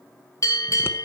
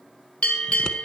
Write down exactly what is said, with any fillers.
(no speech)